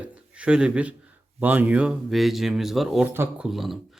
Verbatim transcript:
Şöyle bir banyo V C'miz var. Ortak kullanım.